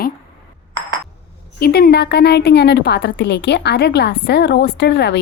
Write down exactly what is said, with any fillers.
ഇതുണ്ടാക്കാനായിട്ട് ഞാനൊരു പാത്രത്തിലേക്ക് അര ഗ്ലാസ് റോസ്റ്റഡ് റവ